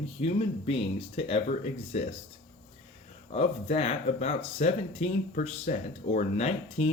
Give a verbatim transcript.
human beings to ever exist. Of that, about seventeen percent, or nineteen